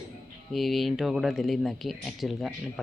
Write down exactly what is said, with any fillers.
ఇవి ఏంటో కూడా తెలియదు నాకు యాక్చువల్గా.